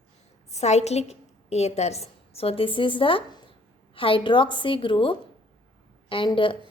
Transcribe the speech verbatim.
cyclic ethers. So this is the hydroxy group, and